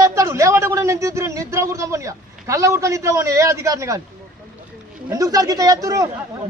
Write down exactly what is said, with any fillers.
చేస్తాడు లేవట కూడా నేను నిద్ర నిద్ర కుడతాం పోనీ కళ్ళ కుడతా నిద్ర పోనీ ఏ అధికారిని కానీ ఎందుకు సార్ గిట్లా చేస్తున్నారు